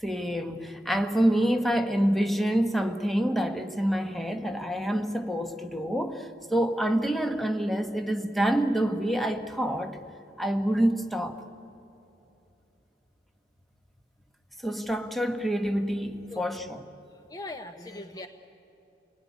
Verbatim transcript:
Same. And for me, if I envision something that it's in my head that I am supposed to do, so until and unless it is done the way I thought, I wouldn't stop. So structured creativity for sure. Yeah, yeah, absolutely.